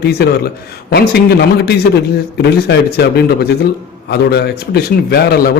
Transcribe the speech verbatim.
Teaser வரல. Once இங்கே நமக்கு டீசர் ரிலீஸ் ரிலீஸ் ஆகிடுச்சு அப்படின்ற பட்சத்தில் அதோட எக்ஸ்பெக்டேஷன் வேறு லெவல்.